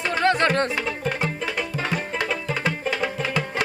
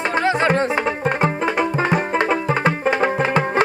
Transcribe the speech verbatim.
ছোট ছোট ছিল।